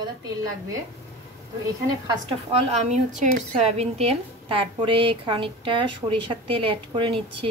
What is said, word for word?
তেল লাগবে। তো এখানে ফার্স্ট অফ অল আমি হচ্ছে সয়াবিন তেল, তারপরে খানিকটা সরিষার তেল অ্যাড করে নিচ্ছি।